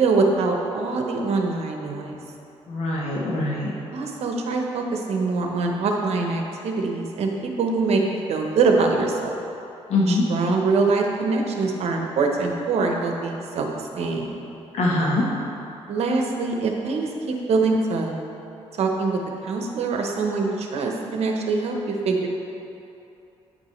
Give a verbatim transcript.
without all the online noise. Also, try focusing more on offline activities and people who make you feel good about yourself. Strong real life connections are important for healthy self esteem. Lastly, if things keep feeling tough, talking with a counselor or someone you trust can actually help you figure